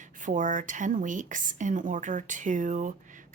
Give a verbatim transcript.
for ten weeks in order to